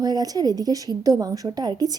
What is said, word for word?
হয়ে গেছে আর এদিকে সিদ্ধ মাংসটা আর কি